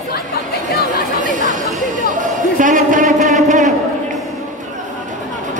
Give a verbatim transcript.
加油加油加油加油！